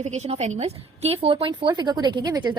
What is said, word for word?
classification of animals के four point four figure को देखेंगे, विच इज